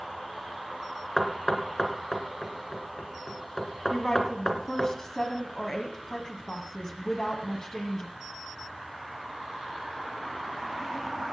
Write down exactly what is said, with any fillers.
He rifled the first seven or eight cartridge boxes without much danger.